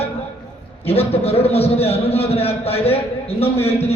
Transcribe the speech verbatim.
ಇವತ್ತು ಕರಡು ಮಸೂದೆ ಅನುಮೋದನೆ ಆಗ್ತಾ ಇದೆ. ಇನ್ನೊಮ್ಮೆ ಹೇಳ್ತೀನಿ,